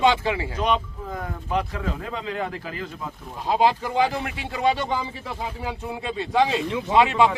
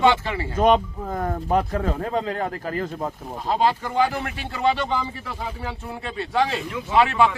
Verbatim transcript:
बात करनी है जो आप बात कर रहे हो ना, मेरे अधिकारियों से बात करवा। हाँ बात करवा दो, मीटिंग करवा दो गांव की, तो साथ में हम सुन के भेजांगे सारी बातें।